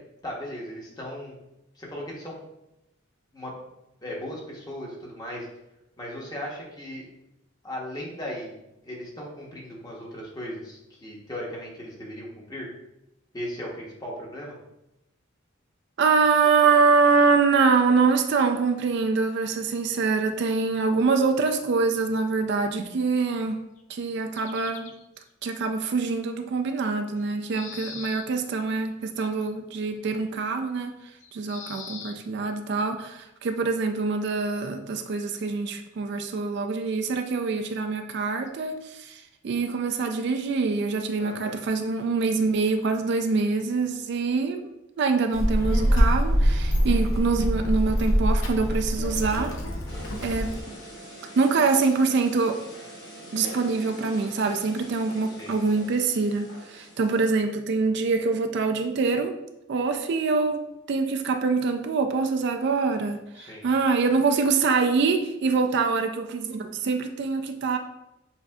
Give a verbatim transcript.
Tá, beleza. Eles estão. Você falou que eles são uma, é, boas pessoas e tudo mais, mas você acha que, além daí, eles estão cumprindo com as outras coisas que, teoricamente, eles deveriam cumprir? Esse é o principal problema? Ah, não, não estão cumprindo, para ser sincera. Tem algumas outras coisas, na verdade, que, que acaba, que acaba fugindo do combinado, né? Que é o que- a maior questão é a questão do- de ter um carro, né? De usar o carro compartilhado e tal. Porque, por exemplo, uma da- das coisas que a gente conversou logo de início era que eu ia tirar minha carta e começar a dirigir. Eu já tirei minha carta Aham. faz um, um mês e meio, quase dois meses, e ainda não temos o carro. E nos- no meu tempo off, quando eu preciso usar, nunca é cem por cento disponível pra mim, sabe? Sempre tem alguma, Sim. algum empecilho. Então, por exemplo, tem um dia que eu vou estar o dia inteiro off e eu tenho que ficar perguntando, pô, posso usar agora? Sim. Ah, eu não consigo sair e voltar a hora que eu quiser. Sempre tenho que estar